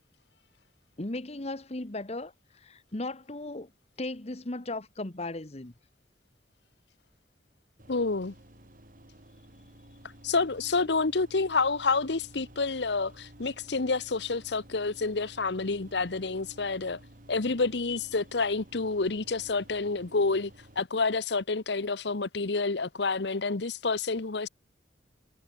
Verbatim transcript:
making us feel better not to take this much of comparison. Hmm. So, so don't you think how how these people uh, mixed in their social circles, in their family gatherings, where uh, everybody is uh, trying to reach a certain goal, acquire a certain kind of a material acquirement, and this person who has